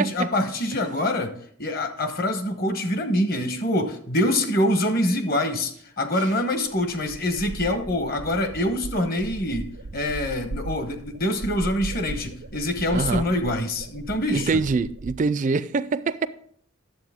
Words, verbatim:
A partir de agora, a, a frase do coach vira minha. É tipo, Deus criou os homens iguais. Agora não é mais coach, mas Ezequiel, ou oh, agora eu os tornei... É, oh, Deus criou os homens diferentes. Ezequiel uhum. os tornou iguais. Então, bicho... Entendi, entendi.